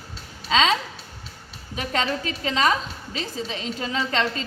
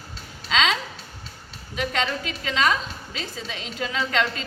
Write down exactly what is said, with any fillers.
and the carotid canal brings the internal carotid